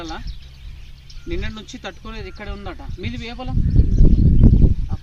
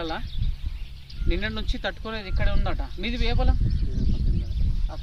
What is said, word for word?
నిన్న నుంచి తట్టుకోలేదు ఇక్కడ ఉందట. మీది ఏ పొలం?